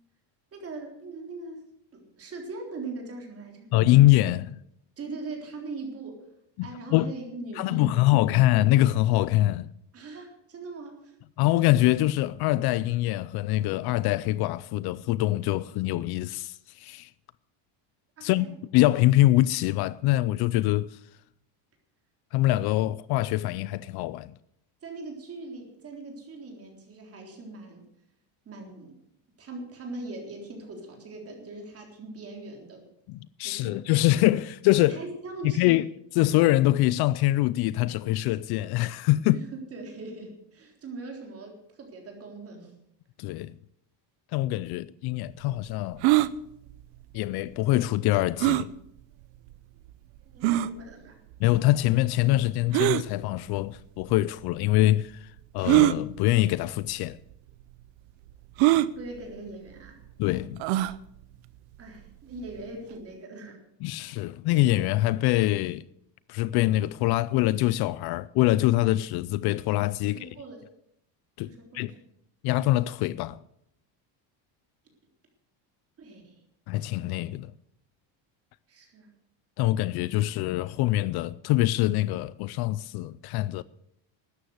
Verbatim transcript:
那个那个那个射箭的那个叫什么来着？呃，鹰眼，对对对，他那一部，哎，然后还有我一个女他那部很好看，那个很好看。啊，真的吗？啊，我感觉就是二代鹰眼和那个二代黑寡妇的互动就很有意思，虽然二代比较平平无奇吧，但我就觉得他们两个化学反应还挺好玩的。在那个剧里，在那个剧里面，其实还是蛮蛮，他们他们也也挺吐槽这个梗，就是他挺边缘的，就是是，就是就是你太像是 可以，这所有人都可以上天入地，他只会射箭。对，就没有什么特别的功能。对，但我感觉鹰眼他好像也没不会出第二季了。应该不会了吧？没有，他前面前段时间接受采访说不会出了，因为呃不愿意给他付钱。不愿给那个演员啊，对，哎，演员也挺那个的。是那个演员还被不是被那个拖拉，为了救小孩儿，为了救他的侄子，被拖拉机给车祸了就对出车祸了。被压断了腿吧，哎，还挺那个的。是但我感觉就是后面的，特别是那个我上次看的